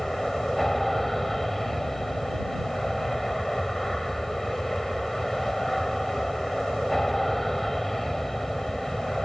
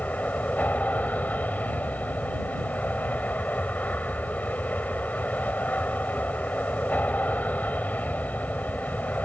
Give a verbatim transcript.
(no speech)